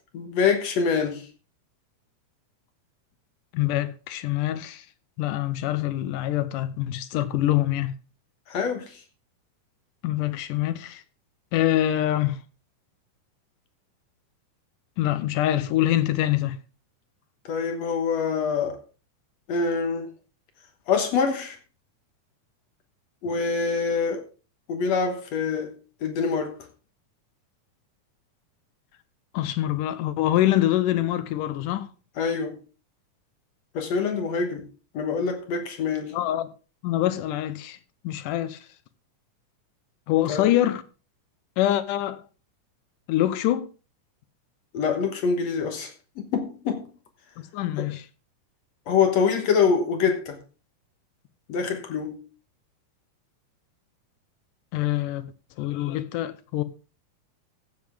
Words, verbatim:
باك شمال. باك شمال. لا انا مش عارف اللعيبه بتاعت مانشستر كلهم يعني. حاول. باك شمال. آه... لا مش عارف، قول هنت تاني طيب. طيب هو آم، أسمر و... وبيلعب في الدنمارك. اسمر بقى، هو هويلاند ضد الدنماركي برضو صح؟ أيوه، بس هويلاند مهاجم، أنا بقول لك باك شمال. اه اه انا بسأل عادي. مش عارف. هو طيب. قصير. آه... لوكشو. لا، لوكشو إنجليزي أصلا. اصلا ماشي. هو طويل كده و- وجتة. ده آخر كلو. آه... طويل وجتا هو.